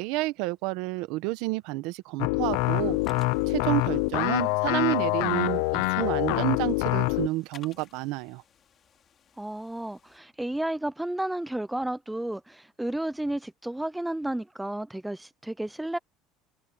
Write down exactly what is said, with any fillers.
에이아이 결과를 의료진이 반드시 검토하고 최종 결정은 사람이 내리는 이중 안전장치를 두는 경우가 많아요. 아, 에이아이가 판단한 결과라도 의료진이 직접 확인한다니까 되게, 시- 되게 신뢰.